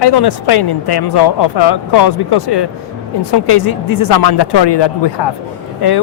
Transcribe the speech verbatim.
I don't explain in terms of, of uh, cost because uh, in some cases this is a mandatory that we have. Uh,